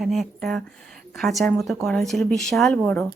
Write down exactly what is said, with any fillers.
এখানে একটা খাঁচার মতো করা হয়েছিল, বিশাল বড়।